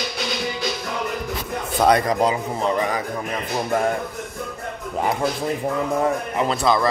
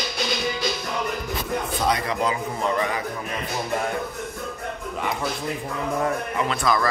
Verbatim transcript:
Psych, I bought them from Iraq. I mean, I flew them back. I personally flew them back. I went to Iraq.